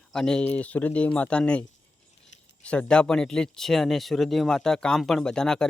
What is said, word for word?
અને સૂર્યદેવી માતાને શ્રદ્ધા પણ એટલી જ છે અને સૂર્યદેવી માતા કામ પણ બધાના કરે